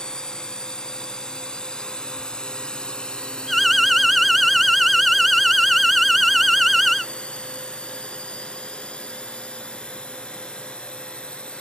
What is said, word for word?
(no speech)